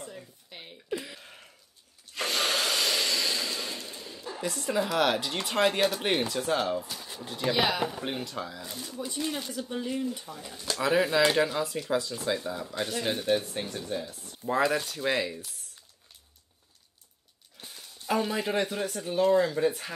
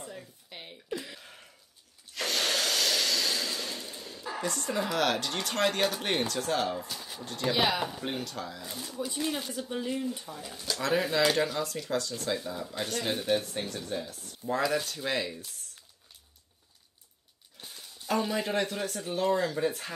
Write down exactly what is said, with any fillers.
So fake. This is gonna hurt. Did you tie the other balloons yourself? Or did you have yeah. a balloon tire? What do you mean if there's a balloon tire? I don't know. Don't ask me questions like that. I just don't. know that those things exist. Why are there two A's? Oh my god, I thought it said Lauren, but it's